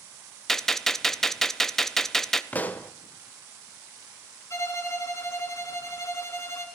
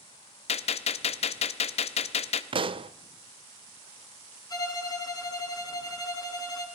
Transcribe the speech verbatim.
(no speech)